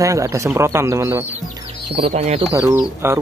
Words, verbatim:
saya nggak ada semprotan teman-teman, semprotannya itu baru uh,